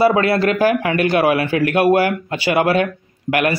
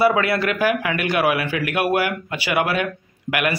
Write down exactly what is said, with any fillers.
बढ़िया ग्रिप है, हैंडल का रॉयल एनफील्ड लिखा हुआ है, अच्छा रबर है, बैलेंस